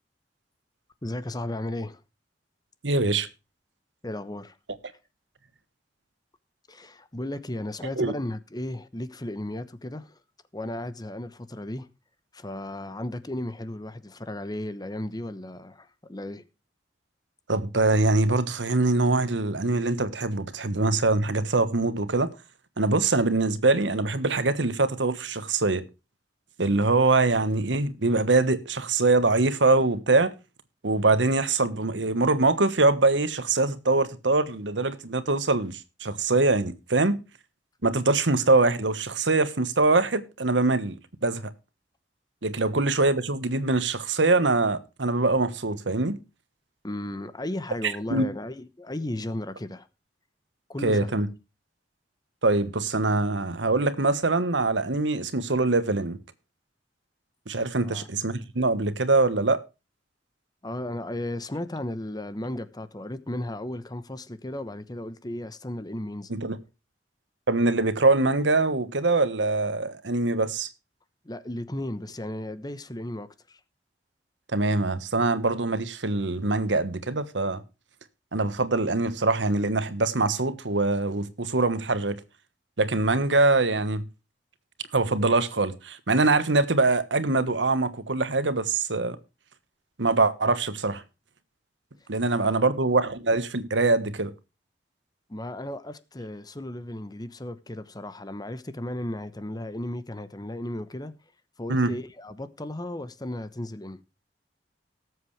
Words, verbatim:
ازيك يا صاحبي؟ عامل ايه؟ ايه يا باشا. ايه الاخبار؟ بقول لك ايه، انا سمعت بقى انك ايه ليك في الانميات وكده، وانا قاعد زهقان الفتره دي. فعندك انمي حلو الواحد يتفرج عليه الايام دي ولا ولا ايه؟ طب آه، يعني برضه فهمني نوع الانمي اللي انت بتحبه. بتحب مثلا حاجات فيها غموض وكده؟ انا بص، انا بالنسبه لي انا بحب الحاجات اللي فيها تطور في الشخصيه، اللي هو يعني ايه، بيبقى بادئ شخصيه ضعيفه وبتاع، وبعدين يحصل بم... يمر بموقف يقعد بقى ايه الشخصيه تتطور تتطور لدرجه انها توصل لشخصيه، يعني فاهم؟ ما تفضلش في مستوى واحد. لو الشخصيه في مستوى واحد انا بمل بزهق، لكن لو كل شويه بشوف جديد من الشخصيه انا انا ببقى مبسوط، فاهمني؟ امم اي حاجه والله، يعني اي اي جنرا كده، كله اوكي شغال. تمام. طيب بص، انا هقول لك مثلا على انمي اسمه سولو ليفلنج. مش عارف انت اه. ش- سمعت عنه قبل كده ولا لا؟ اه انا آه، سمعت عن ال- المانجا بتاعته، قريت منها اول كام فصل كده، وبعد كده قلت ايه استنى الانمي ينزل. انت طب من اللي بيقرأوا المانجا وكده ولا انمي بس؟ لا الاتنين، بس يعني دايس في الانمي اكتر. تمام. اصل انا برضو ماليش في المانجا قد كده، فانا بفضل الانمي بصراحة، يعني لان احب اسمع صوت و... و- وصورة متحركة. لكن مانجا يعني ما بفضلهاش خالص، مع ان انا عارف انها بتبقى اجمد واعمق وكل حاجة، بس ما بعرفش بصراحة، لان انا انا برضو واحد ماليش في القراية قد كده. ما انا وقفت سولو ليفلنج دي بسبب كده بصراحه، لما عرفت كمان ان هيتعمل لها انمي، كان هيتعمل لها انمي وكده، فقلت ايه ابطلها واستنى تنزل انمي.